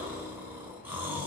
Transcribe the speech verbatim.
(no speech)